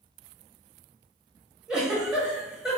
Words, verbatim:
(no speech)